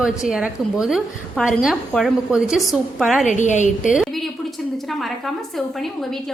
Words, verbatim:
வச்சு இறக்கும்போது பாருங்கள் குழம்பு கொதிச்சு சூப்பராக ரெடி ஆகிட்டு. வீடியோ பிடிச்சிருந்துச்சுன்னா மறக்காமல் சேவ் பண்ணி உங்கள் வீட்டில்